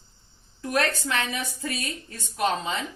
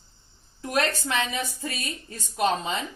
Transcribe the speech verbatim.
two x minus three is common.